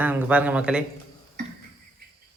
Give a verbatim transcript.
அங்கே பாருங்கள் மக்களே,